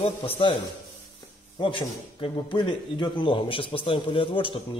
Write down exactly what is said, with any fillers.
Вот, поставим. В общем, как бы пыли идет много. Мы сейчас поставим пылеотвод, чтобы не